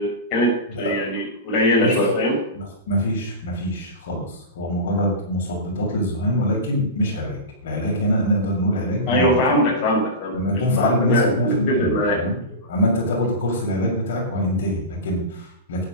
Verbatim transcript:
كانت يعني قليلة شوية، بص، فاهم؟ مف- مفيش مفيش خالص، هو مجرد مثبطات للذهان، ولكن مش علاج. العلاج هنا نقدر نقول علاج لما أيوه يكون فهمتك فهمتك فهمتك لما يكون قشطة. فعال بنسبة تمام، متفق مية في المية. معاك. فاهم؟ اما انت تاخد كورس العلاج بتاعك وهينتهي، لكن لكن